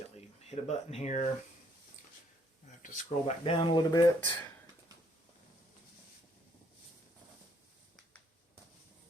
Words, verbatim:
Hit a button here. I have to scroll back down a little bit.